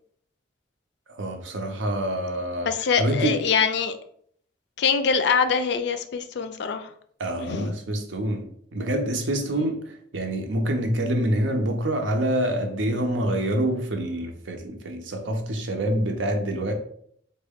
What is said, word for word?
آه بصراحة بس طب أنتِ آآ يعني كينج القعدة هي سبيستون صراحة. آه سبيستون، بجد سبيستون يعني ممكن نتكلم من هنا لبكرة على قد إيه هم غيّروا في ال في ال في ثقافة الشباب بتاعة دلوقتي.